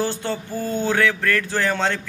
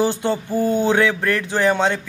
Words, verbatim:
दोस्तों पूरे ब्रेड जो है हमारे